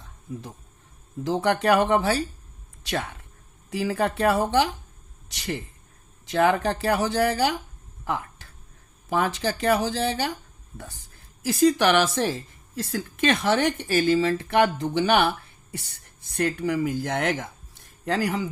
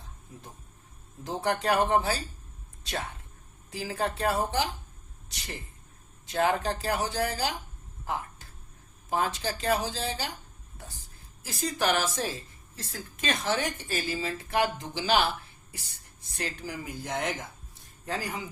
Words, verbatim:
दो, दो का क्या होगा भाई चार, तीन का क्या होगा छः, चार का क्या हो जाएगा आठ, पाँच का क्या हो जाएगा दस। इसी तरह से इसके हर एक एलिमेंट का दुगना इस सेट में मिल जाएगा। यानी हम